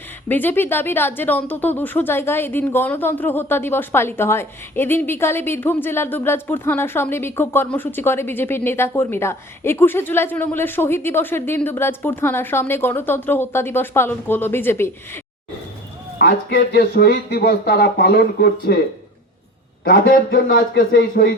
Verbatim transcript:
বিজেপির দাবি রাজ্যের অন্তত দুশো জায়গায় এদিন গণতন্ত্র হত্যা দিবস পালিত হয়। এদিন বিকালে বীরভূম জেলার দুবরাজপুর থানার সামনে বিক্ষোভ কর্মসূচি করে বিজেপির নেতা কর্মীরা। একুশে জুলাই তৃণমূলের শহীদ দিবসের দিন দুবরাজপুর থানার সামনে গণতন্ত্র হত্যা দিবস পালন করল বিজেপি। আজকের যে শহীদ দিবস তারা পালন করছে, কাদের জন্য আজকে সেই শহীদ